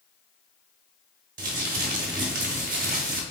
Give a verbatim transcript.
(no speech)